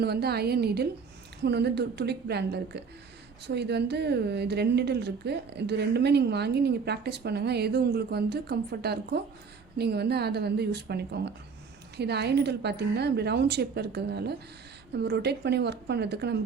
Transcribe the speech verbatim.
ஒன்று வந்து iron needle, ஒன்று வந்து து துலிக் பிராண்டில் இருக்குது. ஸோ இது வந்து இது ரெண்டு நீடில் இருக்குது. இது ரெண்டுமே நீங்கள் வாங்கி நீங்கள் ப்ராக்டிஸ் பண்ணுங்கள். எது உங்களுக்கு வந்து கம்ஃபர்ட்டாக இருக்கோ நீங்கள் வந்து அதை வந்து யூஸ் பண்ணிக்கோங்க. இது அயன் நீடில் பார்த்திங்கன்னா இப்படி ரவுண்ட் ஷேப்பில் இருக்கிறதுனால நம்ம ரொட்டேட் பண்ணி ஒர்க் பண்ணுறதுக்கு நம்ம